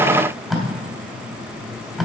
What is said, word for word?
(no speech)